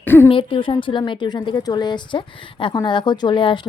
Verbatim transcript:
মেয়ের টিউশন ছিল, মেয়ের টিউশন থেকে চলে এসছে, এখন দেখো চলে আসলো